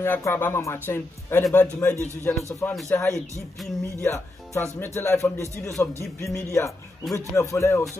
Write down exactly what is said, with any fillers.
Yakwaba Mama Chen, and the bad to my decision. So far, say hi D P Media, transmitted live from the studios of D P Media. We meet me for